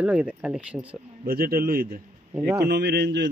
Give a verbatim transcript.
ಇದೆ collections, budget ಅಲ್ಲೂ ಇದೆ, ಎಕಾನಮಿ ರೇಂಜ್